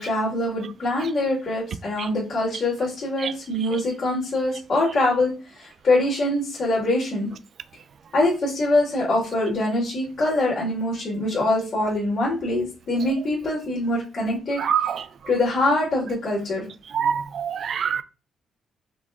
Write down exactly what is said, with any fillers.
Traveler would plan their trips around the cultural festivals, music concerts, or travel traditions celebration. I think festivals have offered energy, color, and emotion, which all fall in one place. They make people feel more connected to the heart of the culture.